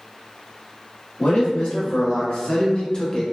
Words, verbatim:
What if Mister Verloc suddenly took it